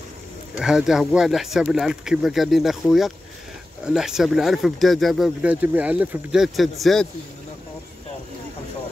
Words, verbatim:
هذا هو على حساب العلف كما قال لنا خويا، على حساب العلف بدا دابا بنادم يعلف، بدات تتزاد